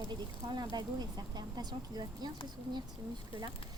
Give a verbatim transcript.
J'avais des grands limbagos et certains patients qui doivent bien se souvenir de ce muscle-là.